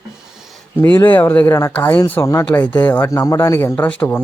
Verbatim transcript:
మీలో ఎవరి దగ్గరైనా కాయిన్స్ ఉన్నట్లయితే వాటిని అమ్మడానికి ఇంట్రెస్ట్ ఉన్న